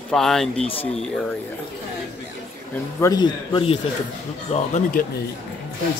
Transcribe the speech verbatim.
fine D C area. And what do you what do you think of? Well, let me get me.